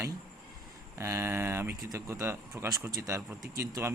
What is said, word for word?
আমি কৃতজ্ঞতা প্রকাশ করছি তার প্রতি। কিন্তু আমি